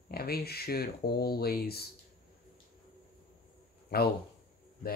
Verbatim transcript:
Yeah, we should always... Oh,